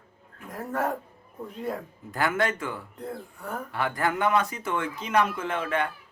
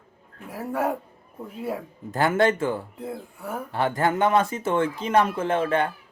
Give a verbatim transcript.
ধ্যানদা cushion ধ্যানদাই তো হ্যাঁ ধ্যানদা মাসি তো কি নাম করলা ওটা